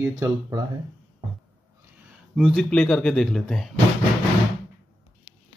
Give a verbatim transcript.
ये चल पड़ा है। म्यूजिक प्ले करके देख लेते हैं।